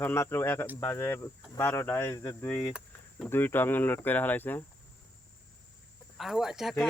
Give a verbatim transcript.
এখন মাত্র এক বাজে বারোটায় দুই দুই টন লোড করে হালাইছে।